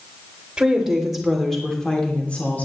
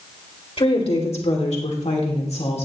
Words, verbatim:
Three of David's brothers were fighting in Saul's